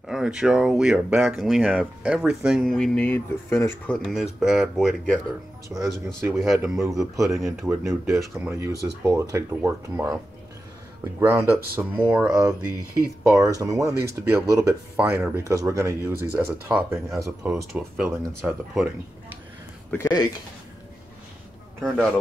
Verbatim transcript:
Alright y'all, we are back and we have everything we need to finish putting this bad boy together. So as you can see, we had to move the pudding into a new dish. I'm going to use this bowl to take to work tomorrow. We ground up some more of the Heath bars, and we wanted these to be a little bit finer because we're going to use these as a topping as opposed to a filling inside the pudding. The cake turned out a